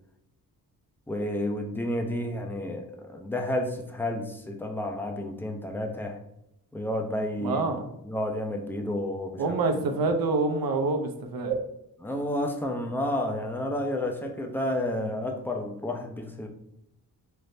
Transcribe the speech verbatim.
و- والدنيا دي يعني، ده هلس في هلس يطلع معاه بنتين تلاتة، ويقعد بقى ي- اه، يقعد يعمل بإيده مش هما عارف. يستفادوا وهم وهو بيستفاد. هو أصلا اه يعني أنا رأيي شاكر ده أكبر واحد بيكسب.